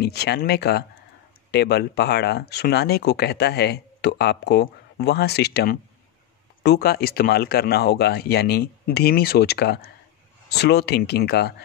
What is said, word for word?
छियानवे का टेबल पहाड़ा सुनाने को कहता है तो आपको वहाँ सिस्टम टू का इस्तेमाल करना होगा, यानी धीमी सोच का, स्लो थिंकिंग का।